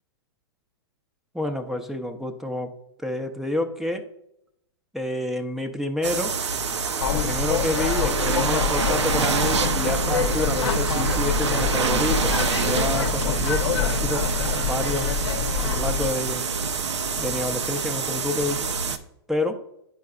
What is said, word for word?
Bueno, pues sí, con gusto. Como Te, te digo que eh, mi primero, lo primero que vi es que no me contacto con anime y ya a esta altura no sé si sigue siendo mi favorito, porque ya como yo han sido varios a lo largo de, de mi adolescencia con Goku que vi. Pero